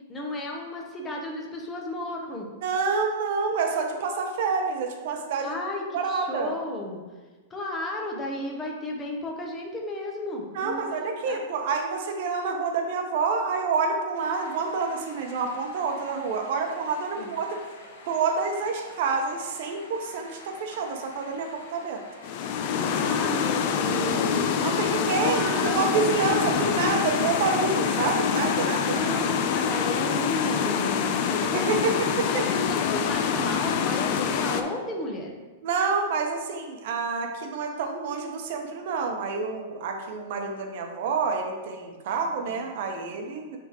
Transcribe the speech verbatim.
Não é uma cidade onde as pessoas moram. Não, não, é só de passar férias, é tipo uma cidade Ai, que temporada. show! Claro, daí vai ter bem pouca gente mesmo. Não, mas olha aqui, pô, aí eu cheguei lá na rua da minha avó, aí eu olho para um lado, vou andando assim, né, de uma ponta a outra da rua, olho para um lado, olho para o outro, todas as casas, cem por cento estão fechadas, só a casa da minha avó que está aberta. Não tem ninguém, não tem uma vizinhança, não tem nada, não tem barulho, sabe? Nada, nada. Aonde, mulher? Não, mas assim, aqui não é tão longe do centro, não. Aí eu, aqui o marido da minha avó, ele tem carro, né? Aí ele